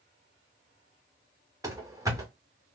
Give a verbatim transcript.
(no speech)